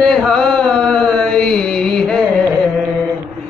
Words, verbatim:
हाय है